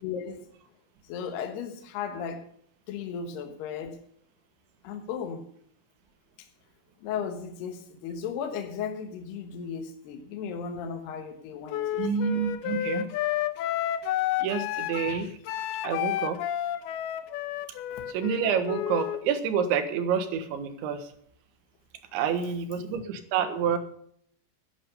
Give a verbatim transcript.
Yes. So I just had like three loaves of bread, and boom, that was it yesterday. So what exactly did you do yesterday? Give me a rundown of how your day went yesterday. Mm, okay. Yesterday, I woke up. So immediately I woke up. Yesterday was like a rush day for me because I was supposed to start work